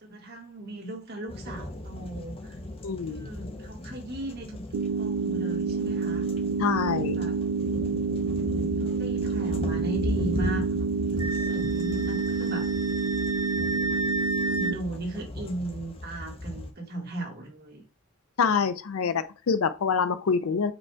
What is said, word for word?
จนกระทั่งมีลูกแล้วลูกสาวโต อืคือม เขาขยี้ในทุกองค์เลยใช่ไหมคะ? ใชแบ่ บ เขาตีแผ่ออกมาได้ดีมาก ลึกซึ้ง อันนี้คือแบบ โอ้โฮ คนดูนี่คืออินตามกันเป็นแถว ๆ เลย ใช่ ๆ แต่ก็คือแบบพอเวลามาคุยถึงเรื่อง